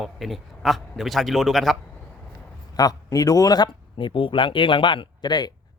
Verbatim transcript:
เอ็นี่อ่ะเดี๋ยวไปชั่งกิโลดูกันครับอ้าวนี่ดูนะครับนี่ปลูกหลังเองหลังบ้านจะได้